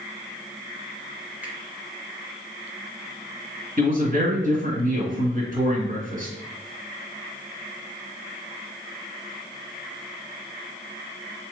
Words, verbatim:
It was a very different meal from Victorian breakfast.